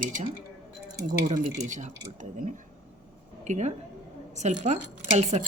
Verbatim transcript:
ಬೀಜ, ಗೋಡಂಬಿ ಬೀಜ ಹಾಕ್ಕೊಳ್ತಾ ಇದ್ದೀನಿ. ಈಗ ಸ್ವಲ್ಪ ಕಲ್ಸಕ್ಕೆ